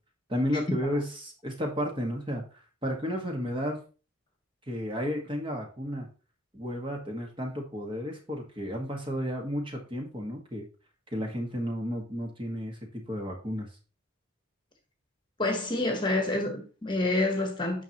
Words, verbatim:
También lo que veo es esta parte, ¿no? O sea, para que una enfermedad que hay, tenga vacuna vuelva a tener tanto poder es porque han pasado ya mucho tiempo, ¿no? Que, que la gente no, no, no tiene ese tipo de vacunas. Pues sí, o sea, es, es, es bastante.